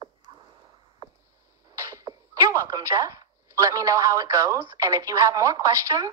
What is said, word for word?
You're welcome, Jeff. Let me know how it goes, and if you have more questions,